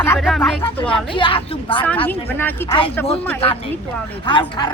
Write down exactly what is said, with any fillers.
Ibadah make tuale. Sanhin bana ki chau tabu ma ek ni tuale.